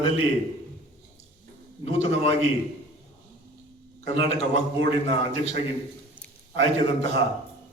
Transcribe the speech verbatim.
ಅದರಲ್ಲಿ ನೂತನವಾಗಿ ಕರ್ನಾಟಕ ವಕ್ಫ್ ಬೋರ್ಡಿನ ಅಧ್ಯಕ್ಷರಾಗಿ ಆಯ್ಕೆಯಾದಂತಹ